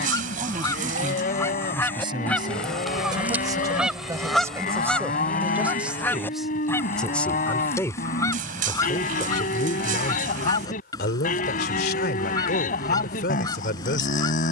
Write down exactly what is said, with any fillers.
What's such a expensive silk? It just saves decency and faith. A faith that should move mountains. A love that should shine like gold in the furnace of adversity.